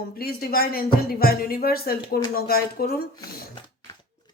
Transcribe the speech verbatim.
Please divine Angel, divine universe help করুন ও guide করুন।